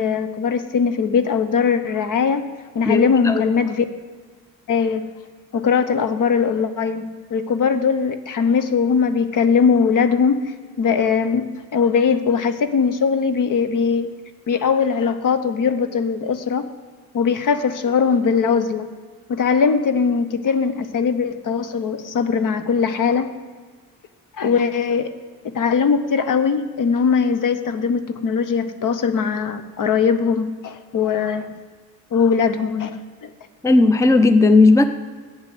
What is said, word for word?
كبار السن في البيت أو دار الرعاية، ونعلمهم مكالمات فيديو وقراءة الأخبار الأونلاين. الكبار دول اتحمسوا وهم بيكلموا ولادهم وبعيد، وحسيت إن شغلي بي بي بيقوي العلاقات وبيربط الأسرة وبيخفف شعورهم بالعزلة. وتعلمت من كتير من أساليب التواصل والصبر مع كل حالة، واتعلموا كتير قوي إن هم إزاي يستخدموا التكنولوجيا في التواصل مع قرايبهم وولادهم. حلو حلو جدا. مش بس